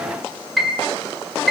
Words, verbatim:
(no speech)